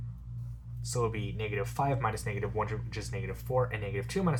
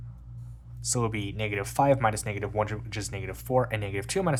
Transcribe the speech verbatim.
So it'll be negative five minus negative one, which is negative four, and negative two minus